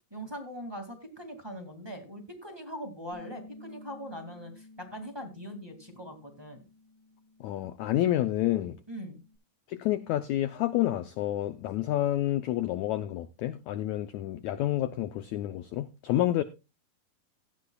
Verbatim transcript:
용산공원 가서 피크닉 하는 건데, 우리 피크닉 하고 뭐 할래? 피크닉 하고 나면은 약간 해가 뉘어뉘어질 것 같거든. 어, 아니면은 응. 피크닉까지 하고 나서 남산 쪽으로 넘어가는 건 어때? 아니면 좀 야경 같은 거 볼 수 있는 곳으로? 전망대